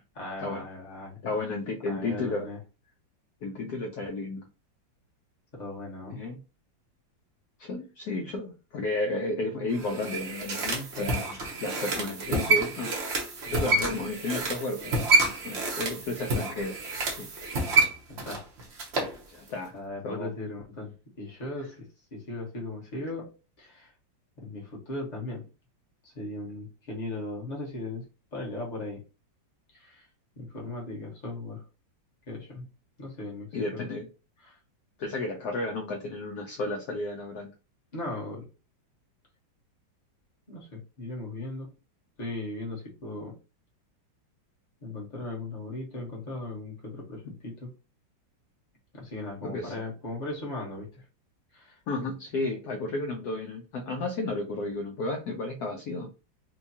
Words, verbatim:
ah, kawan ah, kawan nanti ente itu udah ente itu udah tayalin so bueno eh so sí yo porque es, es importante para las personas que yo también me tengo que acuerdo esto es extranjero ya está decir un montón y yo si, si sigo así como sigo en mi futuro también sería un ingeniero, no sé si ponele, va por ahí. Informática, software, qué sé yo. No sé. No sé y depende. Pensá que las carreras nunca tienen una sola salida laboral. No. No sé, iremos viendo. Estoy viendo si puedo encontrar algún laborito, he encontrado algún que otro proyectito. Así que nada, como, para, como para ir sumando, ¿viste? Uh-huh, sí, para el currículum todo bien. Anda haciendo el currículum, porque me parezca vacío.